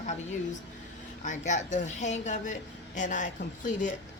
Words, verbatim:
how to use. I got the hang of it, and I completed